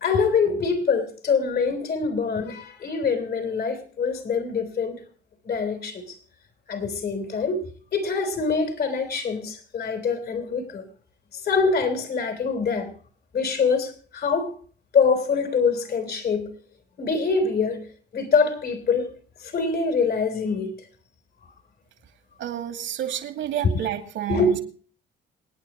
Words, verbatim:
allowing people to maintain bond even when life pulls them different directions. At the same time, it has made connections lighter and quicker, sometimes lacking depth, which shows how powerful tools can shape behavior without people fully realizing it. Uh, social media platforms